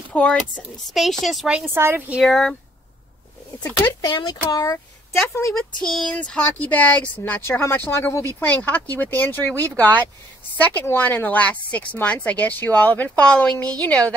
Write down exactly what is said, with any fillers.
ports, spacious right inside of here. It's a good family car, definitely with teens, hockey bags. Not sure how much longer we'll be playing hockey with the injury we've got. Second one in the last six months. I guess you all have been following me. You know that.